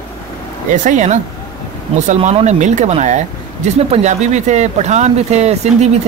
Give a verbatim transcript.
ऐसा ही है ना, मुसलमानों ने मिल के बनाया है, जिसमें पंजाबी भी थे, पठान भी थे, सिंधी भी थे।